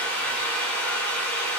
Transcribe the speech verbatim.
(no speech)